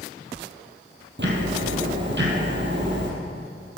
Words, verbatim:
(no speech)